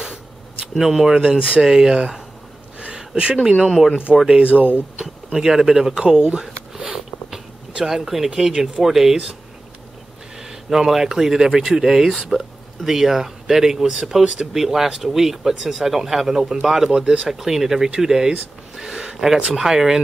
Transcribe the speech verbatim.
no more than, say, uh, it shouldn't be no more than four days old. I got a bit of a cold, so I hadn't cleaned a cage in four days. Normally I clean it every two days, but the uh, bedding was supposed to be last a week, but since I don't have an open bottom on this, I clean it every two days. I got some higher end